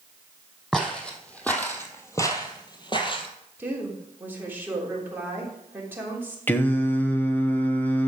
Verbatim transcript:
Do, was her short reply, her tone... Do.